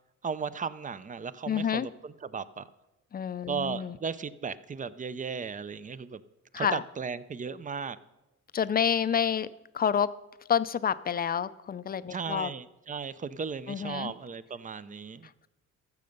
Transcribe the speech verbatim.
เอามาทำหนังอะ แล้วเขาไม่เคอือฮึ ารพต้นฉบับอะ อืก็ม ได้ฟีดแบ็กที่แบบแย่ ๆ อะไรอย่างเงี้ย คือแบบเขาค่ดัดะ แปลงไปเยอะมาก จนไม่ ไม่เคารพต้นฉบับไปแล้ว คนก็เลยไมใ่ช่ ชอบ ใช่ คนก็เลยไอม่ือฮชอึ บ อะไรประมาณนี้